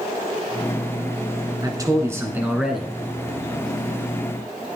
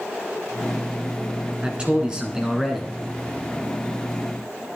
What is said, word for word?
I've told you something already.